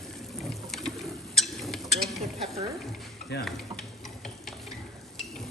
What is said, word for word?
Red pepper. Yeah.